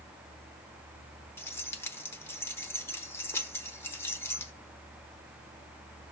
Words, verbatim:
(no speech)